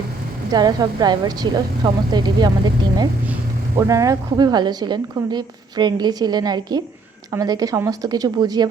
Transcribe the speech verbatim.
যারা সব ড্রাইভার ছিল সমস্ত এটিভি আমাদের টিমের, ওনারা খুবই ভালো ছিলেন, খুবই ফ্রেন্ডলি ছিলেন আর কি, আমাদেরকে সমস্ত কিছু বুঝিয়ে